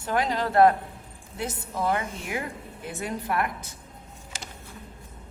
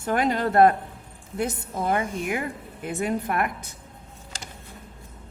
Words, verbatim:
So I know that this R here is in fact